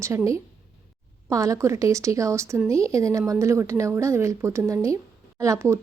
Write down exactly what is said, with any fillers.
చండి పాలకూర టేస్టీగా వస్తుంది. ఏదైనా మందులు కొట్టినా కూడా అది వెళ్ళిపోతుందండి. అలా పూర్తి